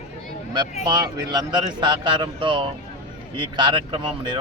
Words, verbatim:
మెప్మా వీళ్ళందరి సహకారంతో ఈ కార్యక్రమం నిర్వ